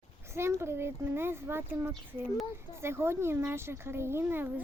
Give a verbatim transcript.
Всім привіт! Мене звати Максим. Сьогодні наша країна